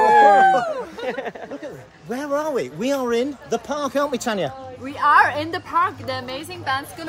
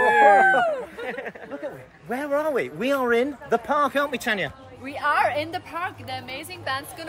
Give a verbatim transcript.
Look at, where are we? We are in the park, aren't we, Tanya? We are in the park. The amazing band's gonna